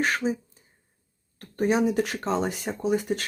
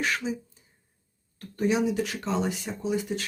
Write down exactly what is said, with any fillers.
вийшли. Тобто я не дочекалася, коли